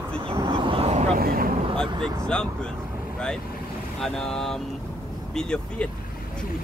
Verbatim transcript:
to use these prophets as examples, right? And um, build your faith through